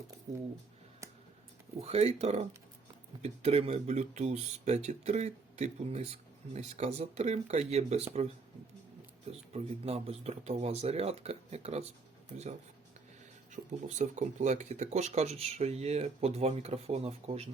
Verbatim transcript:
у, у хейтера. Підтримує Bluetooth п'ять і три, типу низ, низька затримка, є безпро, безпровідна бездротова зарядка, якраз взяв, щоб було все в комплекті. Також кажуть, що є по два мікрофона в кожному.